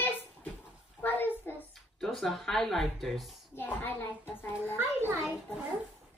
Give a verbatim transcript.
This, what is this? Those are highlighters. Yeah, highlighters. I love highlighters.